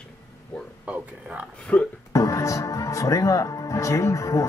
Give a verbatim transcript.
Word. Okay, all right. それが J フォー